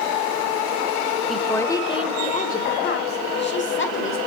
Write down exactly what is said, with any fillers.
Before they gained the edge of the house, she suddenly